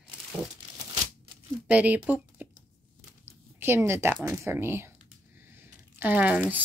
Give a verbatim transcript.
Betty Boop. Kim did that one for me. Um,